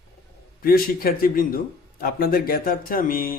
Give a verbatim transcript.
প্রিয় শিক্ষার্থীবৃন্দ, আপনাদের জ্ঞাতার্থে আমি